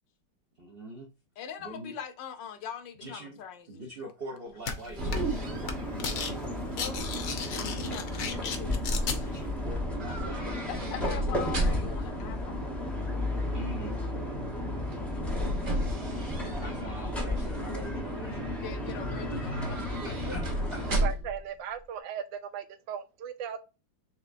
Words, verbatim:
Mm-hmm. And then I'm gonna be like, uh, uh, y'all need to get come you, and change this. Get you a portable black light. Like saying if iPhone ads, they're gonna make this phone three thousand.